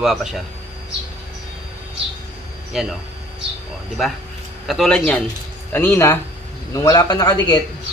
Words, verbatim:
Gawa pa siya. Yan o. O, diba? Katulad yan. Kanina, nung wala pa nakadikit,